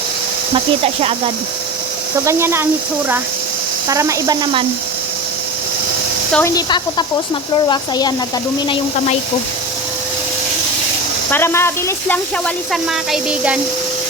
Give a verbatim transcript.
makita siya agad. So ganyan na ang hitsura para maiba naman. So hindi pa ako tapos mag floor wax. Ayan, nagkadumi na yung kamay ko. Para mabilis lang siya walisan mga kaibigan.